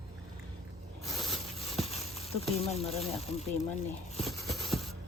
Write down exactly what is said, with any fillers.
Ito piman, marami akong piman eh.